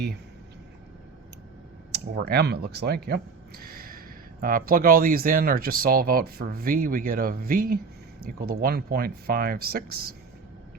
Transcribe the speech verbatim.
over M, it looks like. Yep. Uh, plug all these in, or just solve out for V. We get a V equal to one point five six.